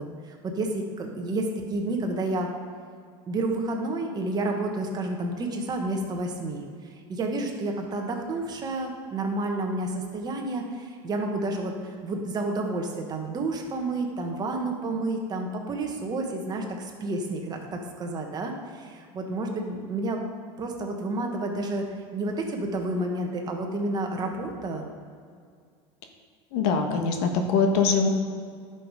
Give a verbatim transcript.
Вот если к есть такие дни, когда я беру выходной или я работаю, скажем, там три часа вместо восьми, и я вижу, что я как-то отдохнувшая, нормально у меня состояние, я могу даже вот вот за удовольствие там душ помыть, там ванну помыть, там попылесосить, знаешь, так с песней, так так сказать, да. Вот, может быть, меня просто вот выматывает даже не вот эти бытовые моменты, а вот именно работа. Да, конечно, такое тоже